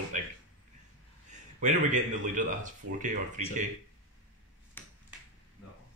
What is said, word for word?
Like, when are we getting the leader that has four K or three K? So, no.